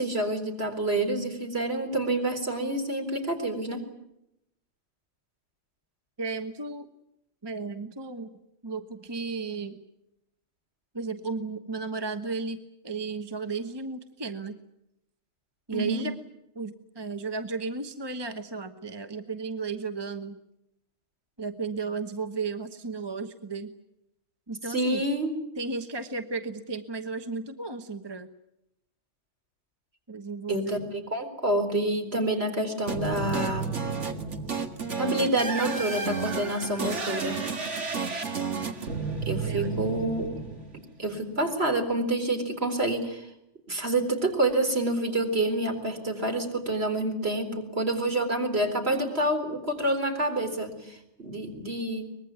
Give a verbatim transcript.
jogos de tabuleiros e fizeram também versões em aplicativos, né? É muito, é muito louco que, por exemplo, o meu namorado, ele, ele joga desde muito pequeno, né? E aí ele Uhum. o- é, jogar videogame ensinou ele a, sei lá, é, ele aprendeu inglês jogando, ele aprendeu a desenvolver o raciocínio lógico dele. Então, assim, Sim, tem gente que acha que é perca de tempo, mas eu acho muito bom, assim, pra, pra eu desenvolver. também concordo. E também na questão da habilidade motora, da coordenação motora. Eu É, ué. fico, eu fico passada, como tem gente que consegue fazer tanta coisa assim no videogame, aperta vários botões ao mesmo tempo. Quando eu vou jogar, meu Deus, é capaz de eu botar o, o controle na cabeça, de, de